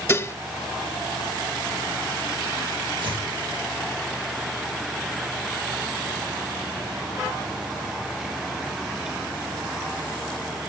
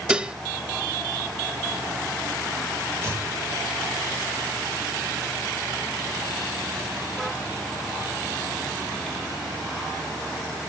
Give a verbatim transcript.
(no speech)